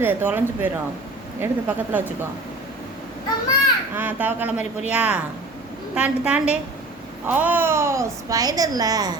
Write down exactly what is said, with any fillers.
தொலைஞ்சு போயிடும். எடுத்து பக்கத்தில் வச்சுக்கோ. ஆ தவக்கால மாதிரி போறியா? தாண்டி தாண்டி. ஓ ஸ்பைடரில்